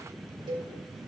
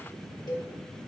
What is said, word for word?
(no speech)